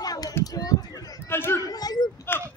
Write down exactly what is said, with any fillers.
Allez, Jules.